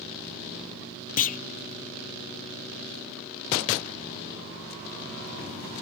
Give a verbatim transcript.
(no speech)